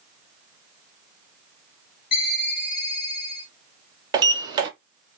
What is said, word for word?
(no speech)